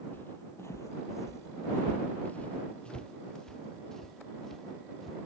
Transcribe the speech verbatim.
(no speech)